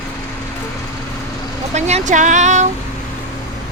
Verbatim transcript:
Open niang, ciao!